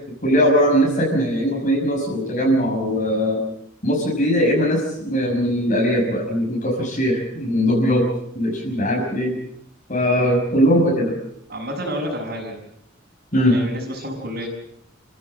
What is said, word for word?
الكليه عباره عن ناس ساكنه يا اما في مدينه نصر والتجمع ومصر الجديده، يا اما ناس من الارياف بقى، من كفر الشيخ، من دمياط، مش عارف ايه، فكلهم بقى كده. عامة أقول لك على حاجة، يعني بالنسبة لأصحاب الكلية